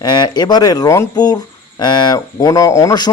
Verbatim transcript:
এবারে রংপুর গণ অনশন